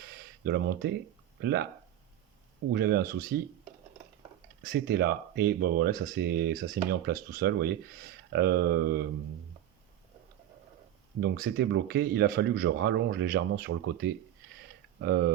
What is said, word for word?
de la montée. Là où j'avais un souci, c'était là. Et bon voilà, ça s'est ça s'est mis en place tout seul, vous voyez. Euh, donc c'était bloqué. Il a fallu que je rallonge légèrement sur le côté. Euh,